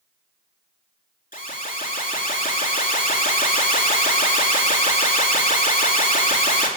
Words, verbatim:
(no speech)